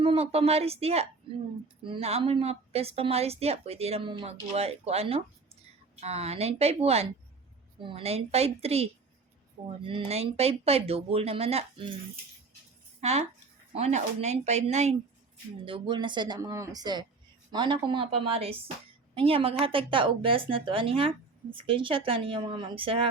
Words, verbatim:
mo magpamaris diha. Hmm. Naamoy mga best pamaris diha, pwede na mo magwa ko ano? Ah, nine five one. Oh, nine five three. Oh, nine five five, double naman na. Hmm. Ha? O na og nine five nine. Hmm, double na sad na mga sir. Mao na ko mga pamaris. Anya maghatag ta og best na to ani ha. Screenshot lang niyo mga mag-sir ha.